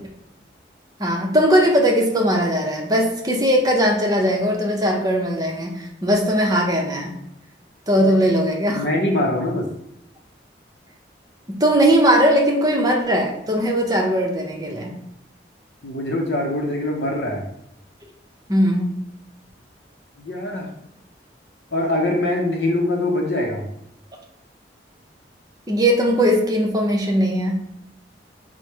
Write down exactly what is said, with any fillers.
हाँ, तुमको नहीं पता किसको मारा जा रहा है, बस किसी एक का जान चला जाएगा और तुम्हें चार करोड़ मिल जाएंगे, बस तुम्हें हाँ कहना है। तो तुम ले लोगे क्या? मैं नहीं मार रहा हूँ ना बस। तुम नहीं मारो, लेकिन कोई मर रहा है तुम्हें वो चार करोड़ देने के लिए। मुझे वो चार करोड़ देके मर रहा है हम्म। यार। और अगर मैं नहीं लूंगा तो वो बच जाएगा। ये तुमको इसकी इंफॉर्मेशन नहीं है।